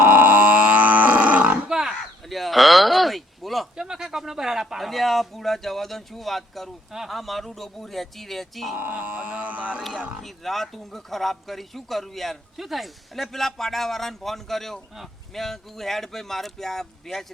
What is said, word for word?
બોલો કેમ આખા કપને બરાડા પાડો અલ્યા પૂડા જવા દો શું વાત કરું આ મારું ડોબું રેચી રેચી અને મારી આખી રાત ઊંઘ ખરાબ કરી શું કરું યાર શું થયું એટલે પેલા પાડાવાળાને ફોન કર્યો મેં કીધું હેડ ભાઈ મારે ભેંસ